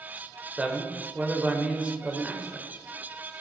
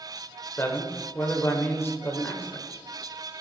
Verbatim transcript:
seven. Whether by means of an accident.